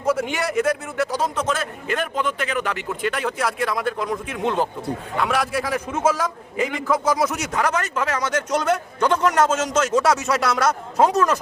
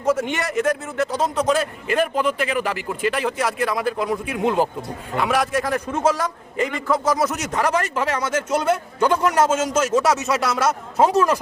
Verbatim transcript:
নিয়ে এদের বিরুদ্ধে তদন্ত করে এদের পদত্যাগেরও দাবি করছি। এটাই হচ্ছে আজকের আমাদের কর্মসূচির মূল বক্তব্য। আমরা আজকে এখানে শুরু করলাম, এই বিক্ষোভ কর্মসূচি ধারাবাহিকভাবে আমাদের চলবে যতক্ষণ না পর্যন্ত এই গোটা বিষয়টা আমরা সম্পূর্ণ